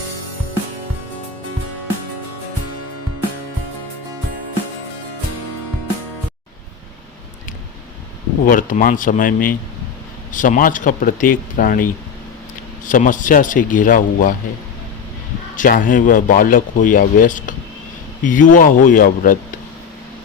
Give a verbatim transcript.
वर्तमान समय में समाज का प्रत्येक प्राणी समस्या से घिरा हुआ है, चाहे वह बालक हो या वयस्क, युवा हो या वृद्ध।